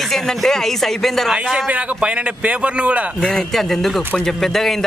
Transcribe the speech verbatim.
ఏంటంటే ఐస్ అయిపోయిన తర్వాత ఐస్ అయిపోయినాక పైన పేపర్ ను కూడా నేనైతే అంతెందుకు కొంచెం పెద్దగా